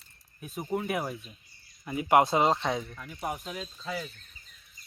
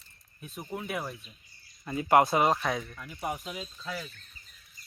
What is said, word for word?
हे सुकून ठेवायचं आणि पावसाळ्याला खायचं आणि पावसाळ्यात खायचं.